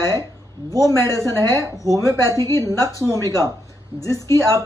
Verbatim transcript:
है वो मेडिसिन है होम्योपैथी की नक्स भूमिका, जिसकी आप